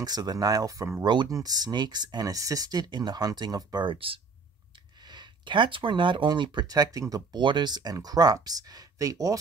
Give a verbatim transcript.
banks of the Nile from rodents, snakes, and assisted in the hunting of birds. Cats were not only protecting the borders and crops, they also